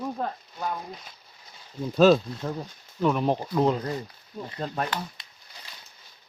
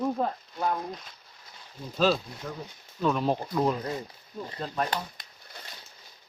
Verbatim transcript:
Juga lalu mình thơ mình thơ nổ là một đùa rồi đây chân bậy không